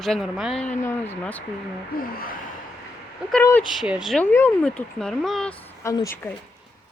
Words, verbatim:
Вже нормально, з маскою знову. Ну, коротше, живемо ми тут нормас. А ну, чекай.